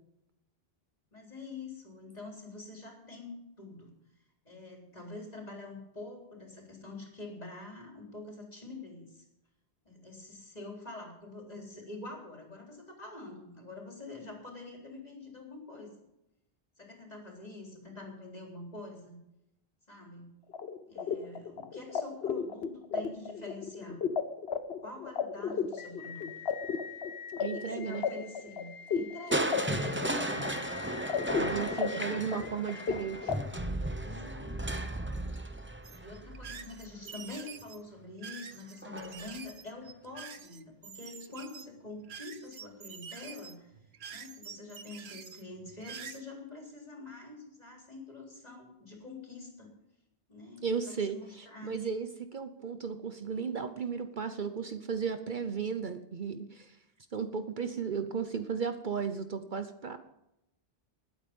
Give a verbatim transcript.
Mas é isso, então, assim, você já tem tudo. Eh, talvez trabalhar um pouco dessa questão de quebrar um pouco essa timidez, e esse seu falar, porque vo esse igual agora, agora você tá falando, agora você já poderia ter me vendido alguma coisa. Você quer tentar fazer isso? Tentar me vender alguma coisa? Sabe? Eh, o que é que o seu produto tem de diferencial? Qual a qualidade do seu produto? A O que que você entrega, vai né? oferecer? Entrega. Ela se enxerga de uma forma diferente. Exato. E outra coisa também que a gente também falou sobre isso, na questão da venda, é o pós-venda, porque quando você conquista a sua clientela, né, que você já tem aqueles clientes fiéis, você já não precisa mais usar essa introdução de conquista, né, Eu pra você sei, mostrar. mas é esse que é o ponto, eu não consigo nem dar o primeiro passo, eu não consigo fazer a pré-venda. E tampouco preciso, eu consigo fazer após, eu tô quase pra